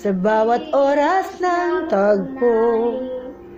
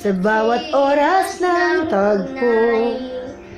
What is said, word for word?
sa bawat oras ng tagpo.